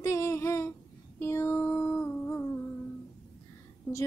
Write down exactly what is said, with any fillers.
हैं यूं।